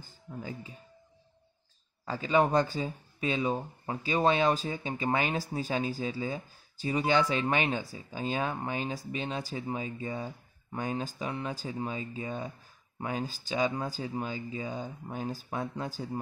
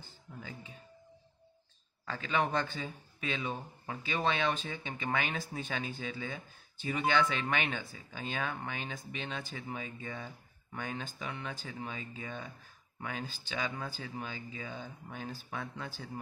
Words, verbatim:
અને અગિયાર. આ કેટલામો ભાગ છે? પહેલો. પણ કેવો અહીંયા આવશે? કેમ કે માઇનસ નિશાની છે એટલે જીરોથી આ સાઈડ માઇનસ છે. અહીંયા માઇનસ બેના છેદમાં અગિયાર, માઇનસ ત્રણના છેદમાં અગિયાર, માઇનસ ચારના છેદમાં અગિયાર, માઇનસ પાંચના છેદમાં